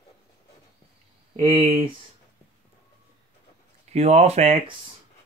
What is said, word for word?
is q of x